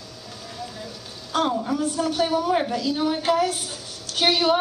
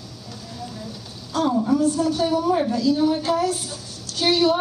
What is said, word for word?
Oh, I was going to play one more, but you know what, guys? Here you are.